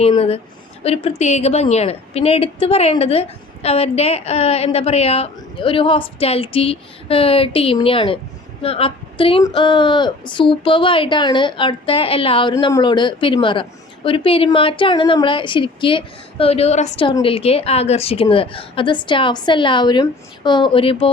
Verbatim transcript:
ചെയ്യുന്നത് ഒരു പ്രത്യേക ഭംഗിയാണ്. പിന്നെ എടുത്തു പറയേണ്ടത് അവരുടെ എന്താ പറയുക ഒരു ഹോസ്പിറ്റാലിറ്റി ടീമിനെയാണ്. അത്രയും സൂപ്പർബായിട്ടാണ് അവിടുത്തെ എല്ലാവരും നമ്മളോട് പെരുമാറുക. ഒരു പെരുമാറ്റമാണ് നമ്മളെ ശരിക്ക് ഒരു റെസ്റ്റോറൻറ്റിലേക്ക് ആകർഷിക്കുന്നത്. അത് സ്റ്റാഫ്സ് എല്ലാവരും ഒരുപോലെ